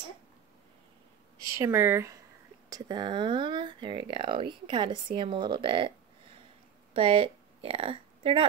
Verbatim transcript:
shimmer to them. There we go. You can kind of see them a little bit. But, yeah, they're not